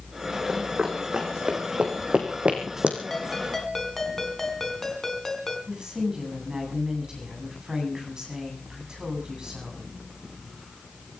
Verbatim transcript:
With singular magnanimity, I refrained from saying, "I told you so."